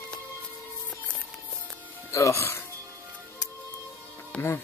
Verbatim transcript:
Ugh. Come on.